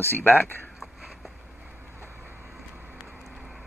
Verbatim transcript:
Seat back.